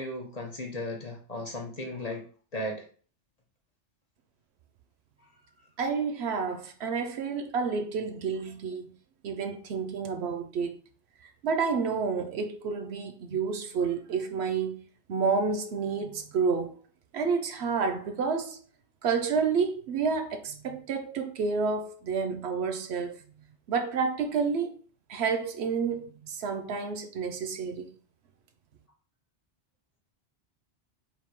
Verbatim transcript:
You considered or something like that? I have, and I feel a little guilty even thinking about it. But I know it could be useful if my mom's needs grow. And it's hard because culturally we are expected to care of them ourselves, but practically helps in sometimes necessary.